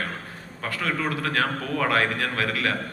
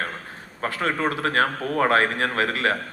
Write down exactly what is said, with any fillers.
ഭക്ഷണം ഇട്ട് കൊടുത്തിട്ട് ഞാൻ പോവാടാ, ഇനി ഞാൻ വരില്ല